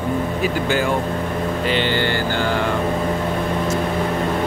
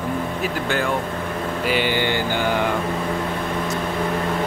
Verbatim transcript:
hit the bell, and uh,